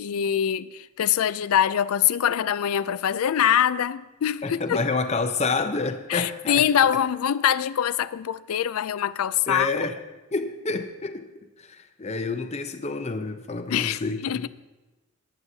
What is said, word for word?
de pessoa de idade, eu acordo cinco horas da manhã pra fazer nada. Varrer uma calçada. Sim, dá uma vontade de conversar com o porteiro, varrer uma calçada. É. É, eu não tenho esse dom, não. Eu vou falar pra você que